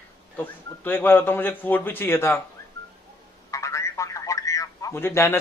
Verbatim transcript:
तो तो एक बार बताओ, मुझे फूड भी चाहिए था। बताइए कौन सा फूड चाहिए आपको? मुझे डायनासोर